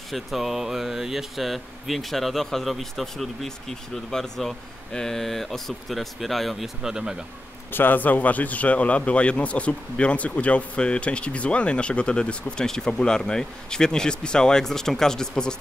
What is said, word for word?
czy to jeszcze większa radocha zrobić to wśród bliskich, wśród bardzo osób, które wspierają i jest naprawdę mega. Trzeba zauważyć, że Ola była jedną z osób biorących udział w części wizualnej naszego teledysku, w części fabularnej. Świetnie się spisała, jak zresztą każdy z pozostałych